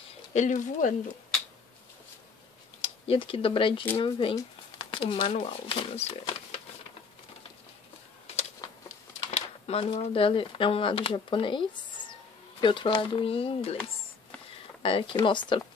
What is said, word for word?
ele voando. E aqui dobradinho vem o manual, vamos ver. O manual dela é um lado japonês e outro lado em inglês. Aí aqui mostra